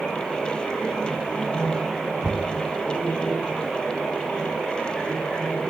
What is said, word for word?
(no speech)